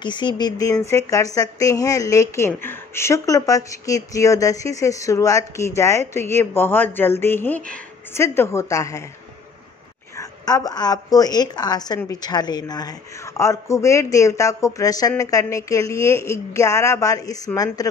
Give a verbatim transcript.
किसी भी दिन से कर सकते हैं, लेकिन शुक्ल पक्ष की त्रयोदशी से शुरुआत की जाए तो ये बहुत जल्दी ही सिद्ध होता है। अब आपको एक आसन बिछा लेना है और कुबेर देवता को प्रसन्न करने के लिए ग्यारह बार इस मंत्र